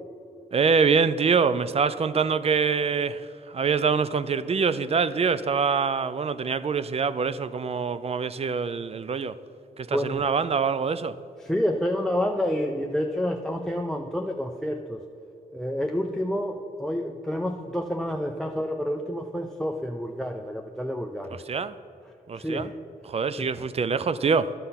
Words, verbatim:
Eh, bien, tío. Me estabas contando que habías dado unos conciertillos y tal, tío. Estaba, bueno, tenía curiosidad por eso, cómo, cómo había sido el, el rollo. ¿Que estás pues, en una banda o algo de eso? Sí, estoy en una banda y, y de hecho estamos teniendo un montón de conciertos. Eh, el último, hoy tenemos dos semanas de descanso ahora, pero el último fue en Sofía, en Bulgaria, la capital de Bulgaria. ¿Hostia? ¿Hostia? Sí. Joder, sí que fuiste lejos, tío.